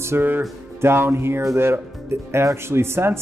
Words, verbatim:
sensor down here that actually senses